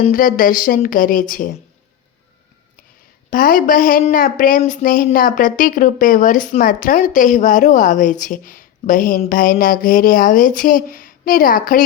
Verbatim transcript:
ચંદ્ર દર્શન કરે છે. ભાઈ બહેનના પ્રેમ સ્નેહના પ્રતીક રૂપે વર્ષમાં ત્રણ તહેવારો આવે છે. બહેન ભાઈના ઘરે આવે છે ને રાખડી